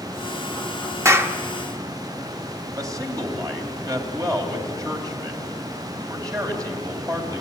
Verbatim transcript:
A single life doth well with the churchmen, for charity will hardly